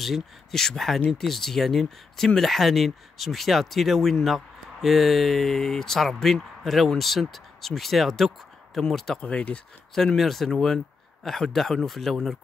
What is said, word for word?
زين تي شبحانين تي زيانين تي ملحانين سمكتي تيلاوينا يتربين راون سنت سمكتي دوك تمور تقبايليت تنمير ثنوان احد حنو في اللون